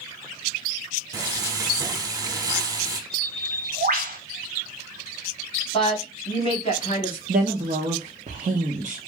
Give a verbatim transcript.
But you make that kind of... Then a blow of pain.